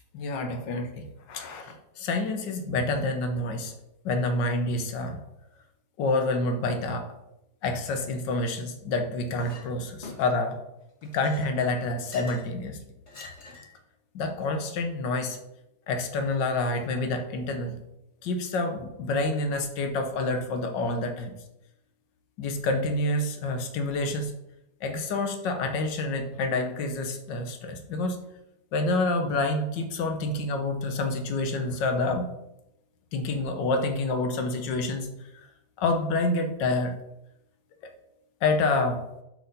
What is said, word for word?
Yeah, definitely. Silence is better than the noise when the mind is uh, overwhelmed by the excess information that we can't process or uh, we can't handle it uh, simultaneously. The constant noise, external or uh, it may be the internal, keeps the brain in a state of alert for the all the times. These continuous uh, stimulations exhaust the attention and and increases the stress because whenever our brain keeps on thinking about some situations or the thinking overthinking about some situations, our brain get tired at a